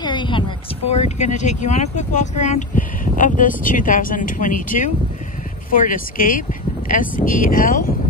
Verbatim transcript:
Harry Henricks Ford, going to take you on a quick walk around of this two thousand twenty-two Ford Escape S E L.